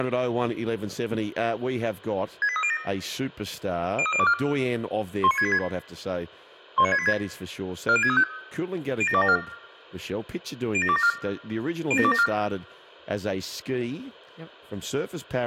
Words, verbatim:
oh one eleven seventy. Uh, we have got a superstar, a doyen of their field, I'd have to say. Uh, that is for sure. So the Coolangatta Gold, Michelle, picture doing this. The, the original event started as a ski yep. from Surfers Paradise.